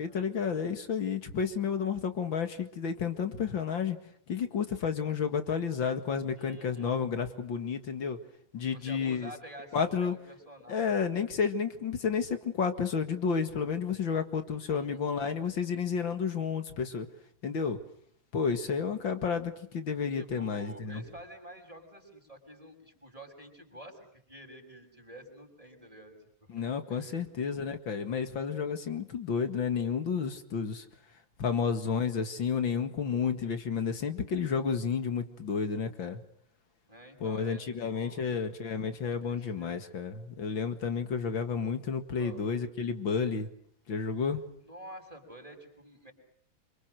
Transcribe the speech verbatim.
E tá ligado? É isso aí. Tipo, esse mesmo do Mortal Kombat, que daí tem tanto personagem. O que que custa fazer um jogo atualizado com as mecânicas novas, um gráfico bonito, entendeu? De, de quatro. É, nem que seja, nem que não precisa nem ser com quatro pessoas, de dois, pelo menos de você jogar com o seu amigo online e vocês irem zerando juntos, pessoal. Entendeu? Pô, isso aí é uma parada que, que deveria ter mais, entendeu? Eles fazem mais jogos assim, só que eles não, tipo, jogos que a gente gosta, que queria que tivesse, não tem, tá ligado? Tipo, Não, com certeza, né, cara? Mas eles fazem um jogo assim muito doido, né? Nenhum dos, dos famosões assim, ou nenhum com muito investimento. É sempre aquele jogos indie muito doido, né, cara? é, Pô, então, mas é, antigamente, é- antigamente era bom demais, cara. Eu lembro também que eu jogava muito no Play dois aquele Bully. Já jogou? nossa, Bully é tipo